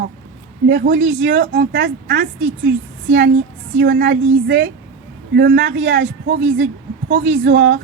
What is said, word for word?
Les religieux ont institutionnalisé le mariage provisoire